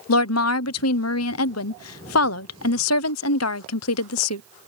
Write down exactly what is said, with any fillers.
Lord Mar, between Murray and Edwin, followed, and the servants and guard completed the suit.